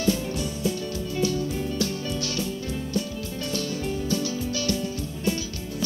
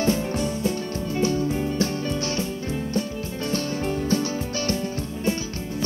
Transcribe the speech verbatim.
(no speech)